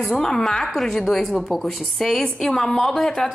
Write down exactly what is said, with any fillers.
uma macro de dois no Poco X seis e uma modo retrato